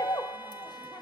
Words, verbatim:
(no speech)